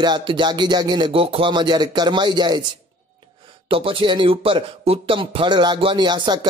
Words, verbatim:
રાત જાગી જાગીને ગોખવામાં જ્યારે કરમાઈ જાય છે તો પછી એની ઉપર ઉત્તમ ફળ લાગવાની આશા